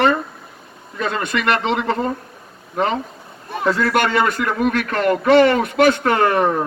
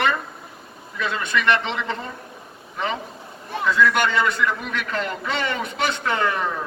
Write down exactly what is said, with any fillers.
You guys ever seen that building before? No? Has anybody ever seen a movie called Ghostbusters?